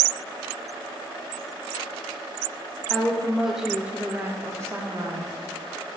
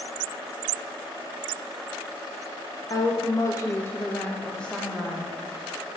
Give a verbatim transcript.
I will promote you to the rank of samurai.